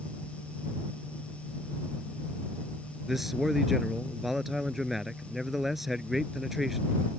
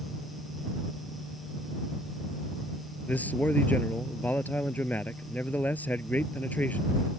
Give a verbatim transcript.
This swarthy general, volatile and dramatic, nevertheless had great penetration.